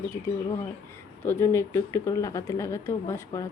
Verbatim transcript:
যদি ওরও হয়, তো ওর জন্য একটু একটু করে লাগাতে লাগাতে অভ্যাস করা।